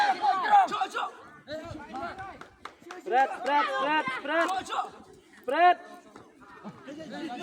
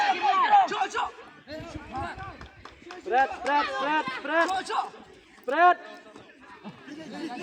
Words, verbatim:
Spread, spread, spread, spread. Spread.